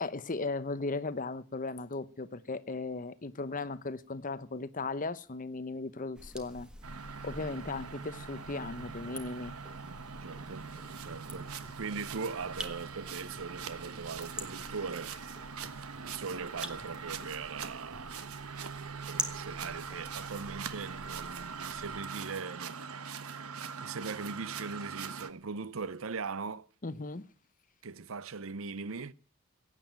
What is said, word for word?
Eh sì, eh, vuol dire che abbiamo il problema doppio, perché eh, il problema che ho riscontrato con l'Italia sono i minimi di produzione. Ovviamente anche i tessuti hanno dei minimi. Certo, certo. Quindi tu ad eh, Potenza hai iniziato a trovare un produttore, il sogno parlo proprio per, uh, per uno scenario che attualmente non mi sembra dire, mi sembra che mi dici che non esiste un produttore italiano Mhm. che ti faccia dei minimi